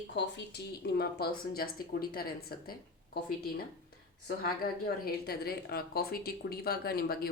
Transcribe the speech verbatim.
Coffee tea ನಿಮ್ಮ person ಜಾಸ್ತಿ ಕುಡಿತಾರೆ ಅನಿಸುತ್ತೆ ಕಾಫಿ ಟೀನ. ಸೊ ಹಾಗಾಗಿ ಅವ್ರು ಹೇಳ್ತಾ ಇದ್ರೆ ಕಾಫಿ ಟೀ ಕುಡಿಯುವಾಗ ನಿಮ್ಮ ಬಗ್ಗೆ